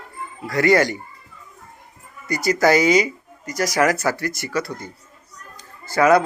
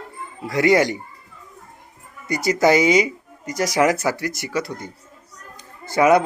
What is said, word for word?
घरी आली. तिची ताई तिच्या शाळेत सातवीत शिकत होती. शाळा